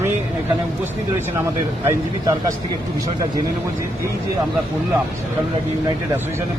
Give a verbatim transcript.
আমি এখানে উপস্থিত রয়েছেন আমাদের আইনজীবী, তার কাছ থেকে একটু বিষয়টা জেনে নেব যে এই যে আমরা করলাম ইউনাইটেড অ্যাসোসিয়েশনের